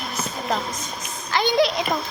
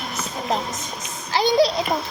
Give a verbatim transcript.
Ay, hindi. Ito.